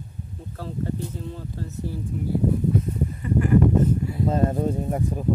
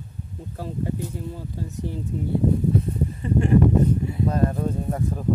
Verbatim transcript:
मुक्का मुक्का तीसी मोहतान सीन थी ये बारह रोज एक लाख रुपये